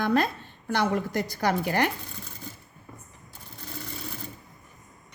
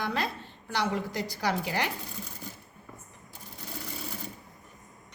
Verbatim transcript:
நாம நான் உங்களுக்கு தைச்சு காமிக்கிறேன்.